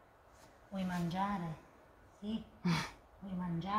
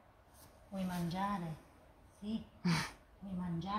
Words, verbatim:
Vuoi mangiare? Sì? Vuoi mangiare?